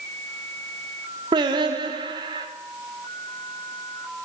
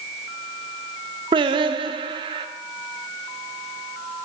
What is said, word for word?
(no speech)